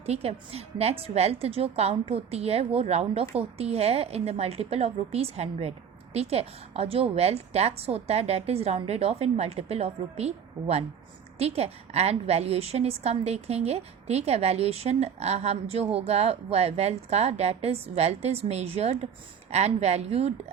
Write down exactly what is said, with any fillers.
ठीक है। Next, wealth जो काउंट होती है वो राउंड ऑफ होती है in the multiple of rupees hundred, ठीक है। और जो वेल्थ टैक्स होता है that is rounded off in multiple of rupee one, ठीक है। एंड वैल्यूएशन इसका हम देखेंगे, ठीक है। वैल्यूएशन हम जो होगा वेल्थ का, that is wealth is measured and valued